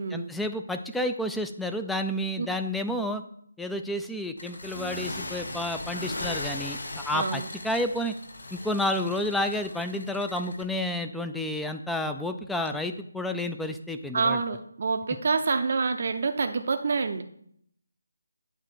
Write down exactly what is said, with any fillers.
హ్మ్. ఎంతసేపు పచ్చికాయ కోసేస్తున్నారు. దాన్ని మీ హ్మ్. దాన్నేమో ఏదో చేసి కెమికల్ వాడేసి ప ప పండిస్తున్నారు గానీ, ఆ అవును. పచ్చికాయ పోనీ ఇంకో నాలుగు రోజులాగి అది పండిన తర్వాత అమ్ముకునేటువంటి అంత ఓపిక రైతుకి కూడా లేని పరిస్థితి అయిపోయింది అవును. ఇవాల్టి ఓపిక, సహనం ఆ రెండు తగ్గిపోతున్నాయండి.